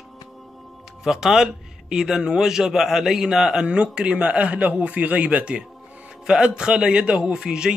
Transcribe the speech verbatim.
فقال: إذن وجب علينا أن نكرم أهله في غيبته، فأدخل يده في جيبه